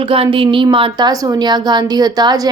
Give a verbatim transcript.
ગાંધીની માતા સોનિયા ગાંધી હતા,